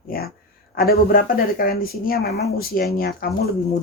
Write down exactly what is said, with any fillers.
ya. Ada beberapa dari kalian di sini yang memang usianya kamu lebih muda